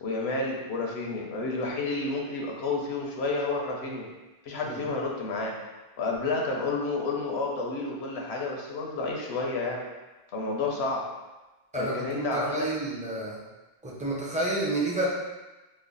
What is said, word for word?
ويامال ورافينيا، ما بين الوحيد اللي ممكن يبقى قوي فيهم شويه هو رافينيا، مفيش حد فيهم مم. هينط معاه. وقبلها كان اولمو اولمو اه طويل وكل حاجه، بس برضه ضعيف شويه يعني، فالموضوع صعب. انا لكن كنت انت عندك. متخيل كنت متخيل ان ليفا